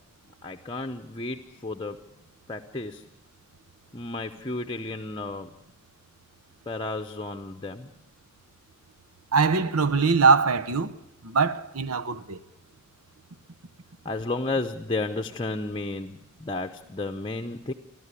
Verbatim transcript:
I can't wait for the practice my few Italian uh, paras on them. I will probably laugh at you, but in a good way. As long as they understand me, that's the main thing.